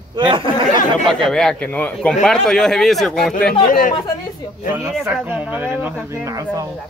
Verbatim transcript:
No, para que vea que no comparto yo ese vicio con usted. ¿Cómo ese vicio? Yo no sé cómo me deben las adivinanzas.